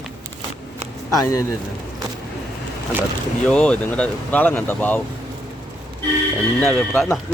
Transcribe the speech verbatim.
ആ ഇല്ല കണ്ടോ അയ്യോ ഇത് നിങ്ങളുടെ വെപ്രാളം കണ്ടോ പാവം എന്നാ വെപ്രാളം.